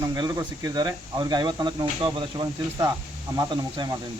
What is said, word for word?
ನಮಗೆಲ್ಲರಿಗೂ ಸಿಕ್ಕಿದ್ದಾರೆ. ಅವರಿಗೆ ಐವತ್ನಾಲ್ಕನೇ ಹುಟ್ಟುಹಬ್ಬದ ಶುಭ ತಿಳಿಸ್ತಾ ಆ ಮಾತನ್ನು ಮುಕ್ತಾಯ ಮಾಡ್ತೀನಿ.